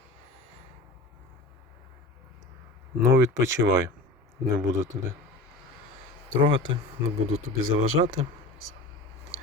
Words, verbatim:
Ну, відпочивай. Не буду тебе трогати, не буду тобі заважати.